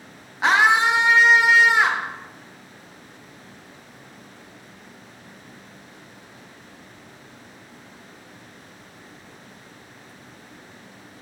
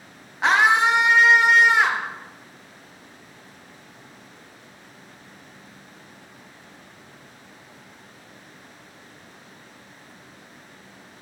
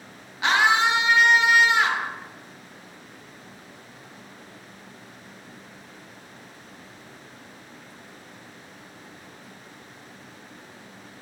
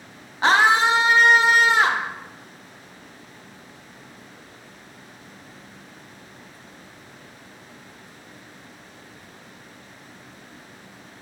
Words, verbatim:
(no speech)